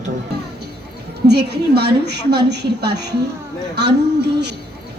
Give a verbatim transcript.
যেখানে মানুষ মানুষের পাশে আনন্দে